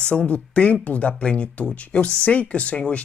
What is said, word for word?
do templo da plenitude. Eu sei que o Senhor